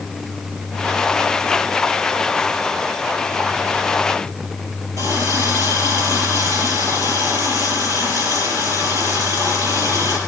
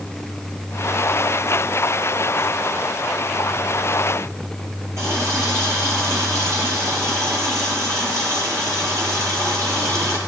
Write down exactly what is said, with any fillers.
(no speech)